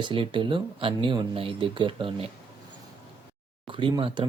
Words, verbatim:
ఫెసిలిటీలు అన్నీ ఉన్నాయి దగ్గరలోనే. గుడి మాత్రం